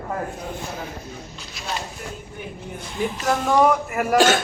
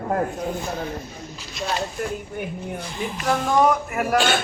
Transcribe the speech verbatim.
मित्रांनो ह्याला